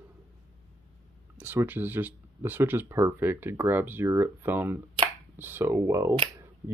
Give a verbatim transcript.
The switch is just, the switch is perfect. It grabs your thumb so well.